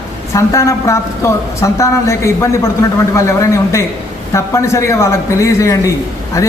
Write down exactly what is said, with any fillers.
సంతాన ప్రాప్తితో సంతానం లేక ఇబ్బంది పడుతున్నటువంటి వాళ్ళు ఎవరైనా ఉంటే తప్పనిసరిగా వాళ్ళకు తెలియజేయండి. అదే